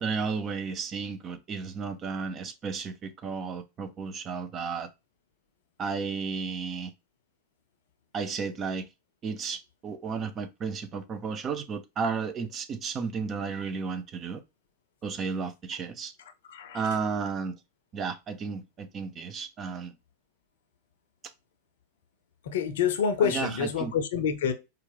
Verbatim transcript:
that I always think of is not an specific proposal that I I said like it's one of my principal proposals, but uh, it's it's something that I really want to do because I love the chess. And yeah, I think I think this and, Okay, just one and question. yeah, I Just one think question because